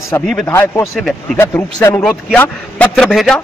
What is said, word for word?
सभी विधायकों से व्यक्तिगत रूप से अनुरोध किया, पत्र भेजा।